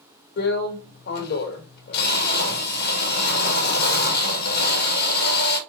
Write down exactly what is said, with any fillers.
Grill on door.